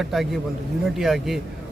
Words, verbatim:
ಆಗಿ ಒಂದು ಯೂನಿಟಿ ಆಗಿ